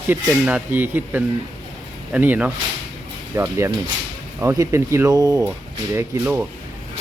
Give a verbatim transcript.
คิดเป็นนาทีคิดเป็นอันนี้เนาะหยอดเหรียญนี่อ๋อคิดเป็นกิโลนี่เดี๋ยวกิโล